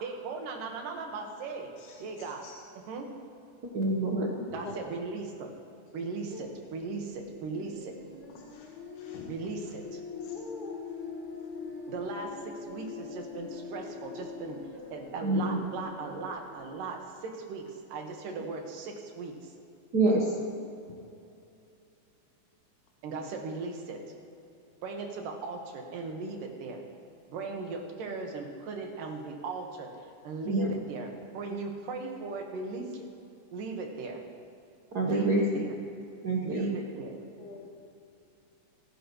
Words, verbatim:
That's it. Release them. Release it. Release it. Release it. Release it. The last six weeks has just been stressful. Just been a lot, lot, a lot, a lot. Six weeks. I just heard the word six weeks. Yes. And God said, release it. Bring it to the altar and leave it there. Bring your cares and put it on the altar and leave it there. When you pray for it, release it. Leave it there. I leave it there. Leave it there.